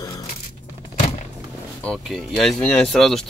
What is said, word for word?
Окей, я извиняюсь сразу, что